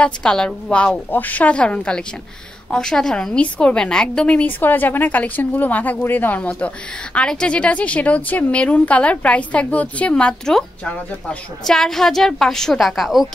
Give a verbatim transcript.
Touch colour, wow অসাধারণ collection, অসাধারণ, miss করবেন না, একদমই মিস করা যাবে না, কালেকশনগুলো মাথা ঘুরিয়ে দেওয়ার মতো। আরেকটা যেটা আছে সেটা হচ্ছে মেরুন কালার, প্রাইস থাকবে হচ্ছে মাত্র চার হাজার পাঁচশো টাকা। ওকে